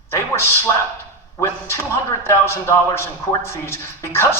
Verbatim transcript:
They were slapped with two hundred thousand dollars in court fees because